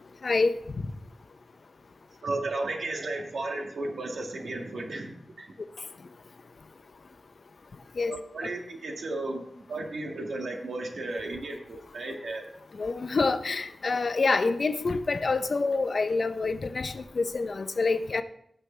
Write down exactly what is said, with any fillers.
Hi. So the topic is like foreign food versus Indian food. Yes. Yes. So what do you think? It's uh, what do you prefer? Like most uh, Indian foods, right? Uh, uh, yeah, Indian food, but also I love international cuisine also. Like